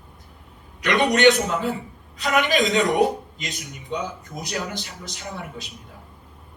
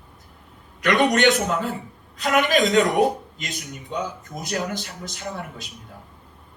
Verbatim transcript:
결국 우리의 소망은 하나님의 은혜로 예수님과 교제하는 삶을 살아가는 것입니다.